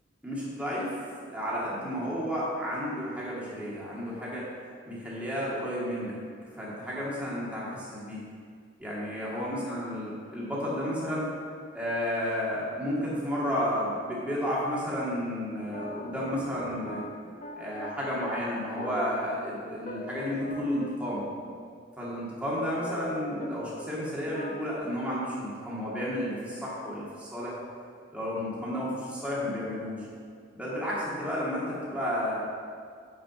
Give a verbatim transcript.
مش ضعيف على قد ما هو عنده حاجة بشرية، عنده حاجة بيخليها قريب منك، فانت حاجة مثلا انت حاسس بيه. يعني هو مثلا ال- البطل ده مثلا آه، ممكن في مرة بي- بيضعف مثلا آه، قدام مثلا آه، حاجة معينة، ان هو ال- الحاجة دي ممكن تكون الانتقام. فالانتقام ده مثلا لو شخصية مثالية بتقول ان هو ما عندوش انتقام، هو بيعمل اللي في الصح واللي في الصالح. لو الانتقام ده ما فيهوش الصالح ما بيعملوش. بل بالعكس، انت بقى لما انت بتبقى